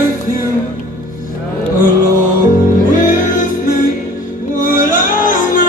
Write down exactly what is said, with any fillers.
with you, alone with me, would I